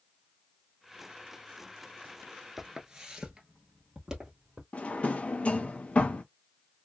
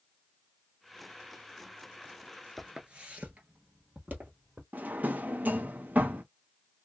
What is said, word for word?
(no speech)